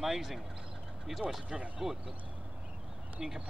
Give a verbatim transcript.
Amazing. He's always driven it good, but in comparison